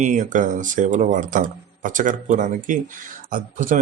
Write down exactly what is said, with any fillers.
ఈ యొక్క సేవలో వాడతారు. పచ్చకర్పూరానికి అద్భుతమైన